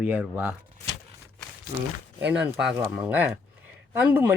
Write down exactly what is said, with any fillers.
உயர்வா என்னன்னு பார்க்கலாமாங்க? அன்பு